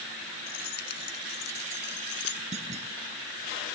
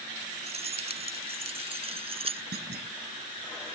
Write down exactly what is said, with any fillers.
(no speech)